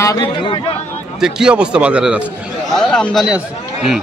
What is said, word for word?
কি অবস্থা বাজারের আছে? আমদানি আছে।